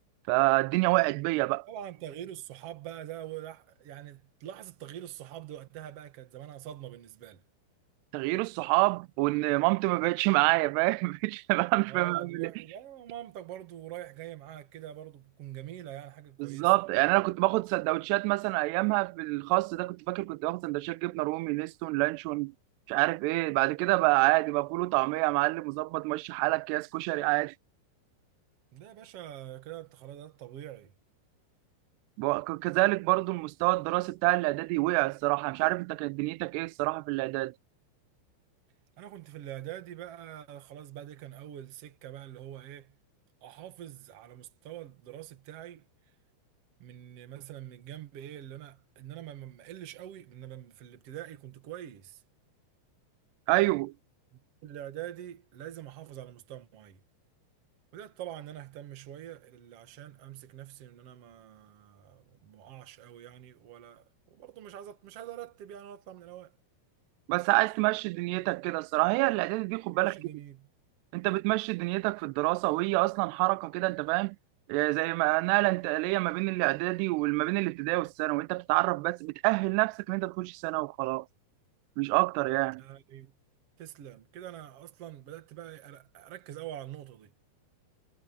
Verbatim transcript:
فالدنيا وقعت بيا بقى. طبعا تغيير الصحاب بقى ده هو- يعني لحظه تغيير الصحاب دي وقتها بقى كانت زمانها صدمه بالنسبه لي. تغيير الصحاب وان مامتي ما بقتش معايا، فاهم؟ ما بقتش بقى مش فاهم اه اعمل ايه. دلوقتي يعني مامتك برضو رايح جاي معاك كده برضو بتكون جميله، يعني حاجه كويسه. بالظبط، يعني انا كنت باخد سندوتشات مثلا ايامها في الخاص ده، كنت فاكر كنت باخد سندوتشات جبنه رومي نستون لانشون مش عارف ايه. بعد كده بقى عادي بقى فول وطعميه يا معلم، مظبط ماشي حالك، كياس كشري عادي. ده يا باشا كده انت خلاص ده الطبيعي. ب- كذلك برضو المستوى الدراسي بتاع الاعدادي وقع الصراحه. مش عارف انت كانت دنيتك ايه الصراحه في الاعدادي. انا كنت في الاعدادي بقى خلاص بقى، دي كان اول سكه بقى اللي هو ايه، احافظ على مستوى الدراسي بتاعي من مثلا من الجنب ايه اللي انا ان انا ما ما- ما اقلش قوي، ان انا في الابتدائي كنت كويس. ايوه. في الاعدادي لازم احافظ على مستوى معين. بدات طبعا ان انا اهتم شويه اللي عشان امسك نفسي ان انا ما ما اقعش قوي يعني، ولا وبرضه مش عايز أط- مش عايز ارتب يعني واطلع من الاوائل. بس عايز تمشي دنيتك كده الصراحه. هي الاعدادي دي خد بالك، ماشي دنيتي. انت بتمشي دنيتك في الدراسه وهي اصلا حركه كده، انت فاهم؟ يعني زي ما نقله انتقاليه ما بين الاعدادي وما بين الابتدائي والثانوي، انت بتتعرف بس بتاهل نفسك ان انت تخش ثانوي وخلاص، مش اكتر يعني. يعني تسلم كده، انا اصلا بدات بقى أر- اركز قوي على النقطه دي.